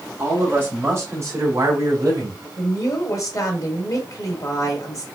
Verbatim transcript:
all of us must consider why we are living. The mule was standing meekly by and